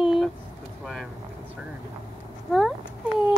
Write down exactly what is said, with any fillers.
That's, that's why I'm concerned. Hi.